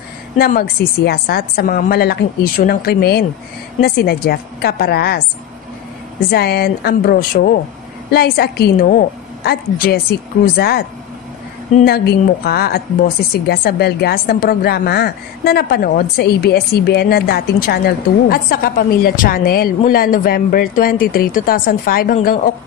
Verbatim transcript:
na magsisiyasat sa mga malalaking isyu ng krimen na sina Jeff Caparas, Zion Ambrosio, Liza Aquino at Jessie Cruzat. Naging muka at boses si Gas Abelgas ng programa na napanood sa A B S C B N na dating Channel two at sa Kapamilya Channel mula November twenty-third, two thousand five hanggang October